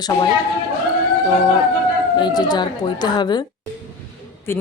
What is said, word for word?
সবাই। তো এই যে যার পইতে হবে